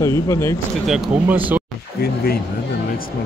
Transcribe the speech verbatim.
Über nächste, der kommen soll. Wien-Wien, ne? Den letzten Mal.